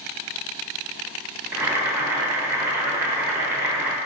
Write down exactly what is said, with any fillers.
(no speech)